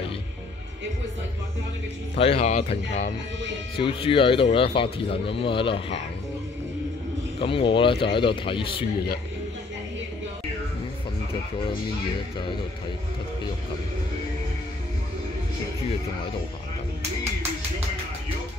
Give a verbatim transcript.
睇下停下，小豬喺度咧發鐵能咁啊喺度行，咁我咧就喺度睇書嘅啫。咁瞓着咗有咩嘢咧？就喺度睇睇肌肉緊，小豬啊仲喺度行緊。